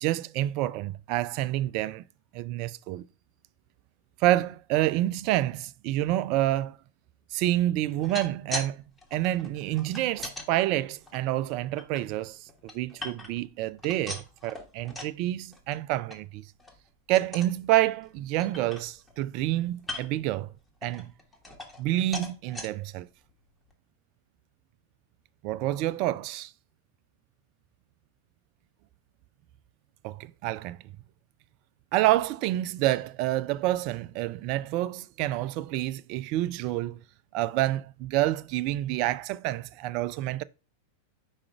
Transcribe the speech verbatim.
just important as sending them in a school. For uh, instance, you know, uh, seeing the women and and then engineers, pilots, and also enterprises, which would be uh, there for entities and communities, can inspire young girls to dream a bigger and believe in themselves. What was your thoughts? Okay, I'll continue. I'll also think that uh, the person uh, networks can also plays a huge role uh, when girls giving the acceptance and also mental